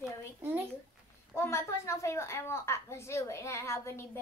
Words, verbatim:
Very cute. Well, my personal favourite animal at the zoo right now, I have any